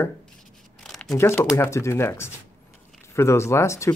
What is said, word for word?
And guess what we have to do next? For those last two